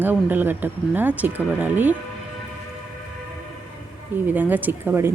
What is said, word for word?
ఉండలు కట్టకుండా చిక్కబడాలి. ఈ విధంగా చిక్కబడిన